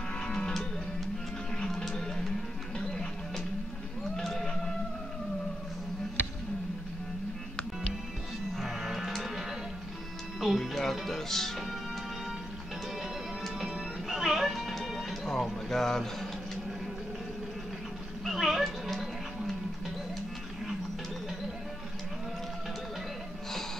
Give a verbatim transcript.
Alright. We got this. Oh my god.